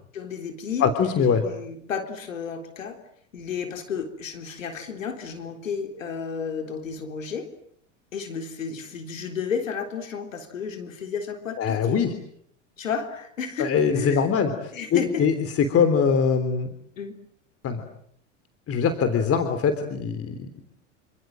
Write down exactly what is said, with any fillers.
qui ont des épis, Pas tous, mais ouais. et pas tous, heu, en tout cas. Les parce que je me souviens très bien que je montais, heu, dans des orangers et je me fais je fais je devais faire attention parce que je me faisais à chaque fois Heu, piquer, oui, tu vois? bah, c'est normal. Oui, mais c'est comme, hem, Mmh. enfin, je veux dire, tu as des arbres, en fait, ils